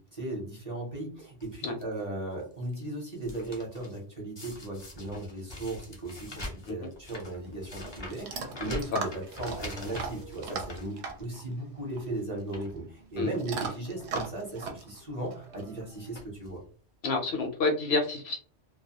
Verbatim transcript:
Tu sais, différents pays. Et puis, euh, on utilise aussi des agrégateurs d'actualité, tu vois, qui mélangent les sources. Il faut aussi consulter la lecture de navigation privée. Et même sur des plateformes alternatives, tu vois, ça, ça limite aussi beaucoup l'effet des algorithmes. Et même des petits gestes comme ça, ça suffit souvent à diversifier ce que tu vois. Alors, selon toi, diversifier